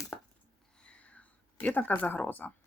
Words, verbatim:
Є така загроза.